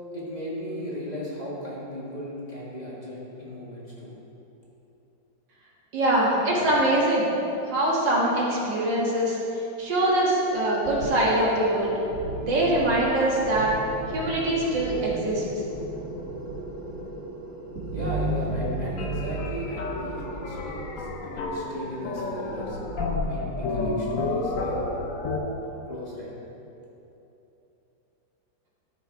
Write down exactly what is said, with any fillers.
It made me realize how kind people can be urgent in moments too. Yeah, it's amazing how some experiences show us the good side of the world. They remind us that humanity still exists. Yeah, you are right, and exactly, and these incidents will stay with us for years. I mean, becoming stories we hold close, right?